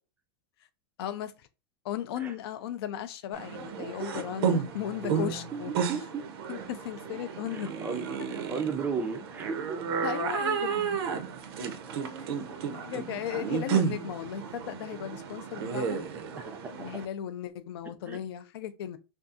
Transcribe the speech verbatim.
آه مثلًا أون أون آه أون ذا مقشّة بقى اللي هو زي أون ذا ران وأون ذا كشك و أنت سلسلة أون ذا On on the broom. أيوه أون ذا broom. يا ج الهلال والنجمة والله تصدّق ده هيبقى الsponsor بتاعهم؟ الهلال والنجمة وطنية حاجة كده.